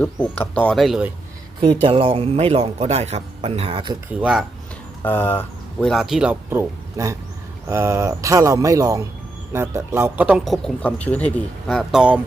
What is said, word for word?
รือปลูกกับตอได้เลยคือจะลองไม่ลองก็ได้ครับปัญหาก็คือว่า เ, เวลาที่เราปลูกนะถ้าเราไม่ลองนะแต่เราก็ต้องควบคุมความชื้นให้ดีนะตอ